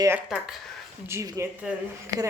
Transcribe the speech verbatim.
Jak tak dziwnie ten krem